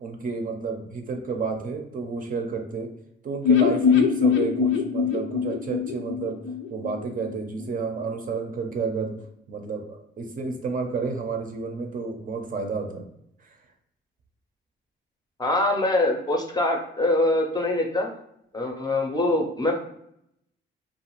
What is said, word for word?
उनके मतलब भीतर का बात है तो वो शेयर करते हैं। तो उनके हुँ, लाइफ हुँ, टिप्स हो गए कुछ हुँ। मतलब कुछ अच्छे-अच्छे मतलब वो बातें कहते हैं जिसे हम अनुसरण करके अगर मतलब इसे इस्तेमाल करें हमारे जीवन में तो बहुत फ़ायदा होता है। हाँ, मैं पोस्टकार्ड अ, तो नहीं लिखता। अ, वो मैं